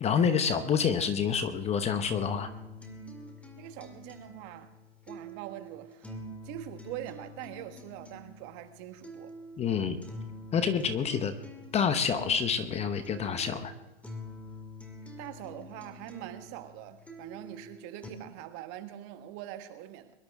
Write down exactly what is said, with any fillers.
然后那个小部件也是金属的，如果这样说的话。那个小部件的话，哇，你把我问住了，金属多一点吧，但也有塑料，但主要还是金属多。嗯，那这个整体的大小是什么样的一个大小呢？大小的话还蛮小的，反正你是绝对可以把它完完整整的握在手里面的。